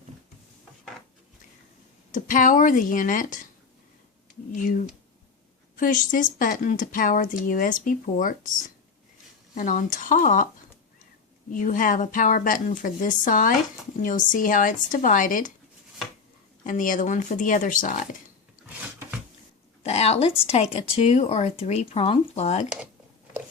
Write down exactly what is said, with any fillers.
To power the unit, you push this button to power the U S B ports, and on top you have a power button for this side, and you'll see how it's divided, and the other one for the other side. The outlets take a two or a three prong plug,